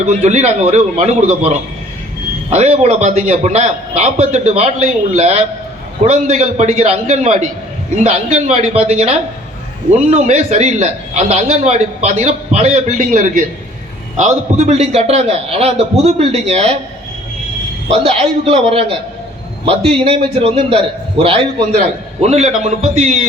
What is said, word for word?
சொல்லி நாங்கள் ஒரு மனு கொடுக்க போகிறோம். அதே போல் பார்த்தீங்க அப்படின்னா நாற்பத்தெட்டு வார்டுலையும் உள்ள குழந்தைகள் படிக்கிற அங்கன்வாடி, இந்த அங்கன்வாடி பார்த்தீங்கன்னா ஒன்றுமே சரியில்லை. அந்த அங்கன்வாடி பார்த்தீங்கன்னா பழைய பில்டிங்கில் இருக்குது. அதாவது புது பில்டிங் கட்டுறாங்க, ஆனால் அந்த புது பில்டிங்கை வந்து ஆய்வுக்கெல்லாம் வர்றாங்க. மத்திய இணையமைச்சர் வந்து இருந்தார், ஒரு ஆய்வுக்கு வந்துடுறாங்க. ஒன்றும் இல்லை, நம்ம முப்பத்தி